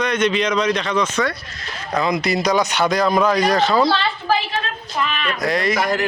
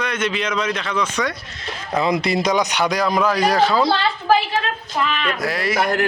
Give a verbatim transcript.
এই যে বিয়ের বাড়ি দেখা যাচ্ছে এখন তিনতলা ছাদে আমরা এই যে এখন এই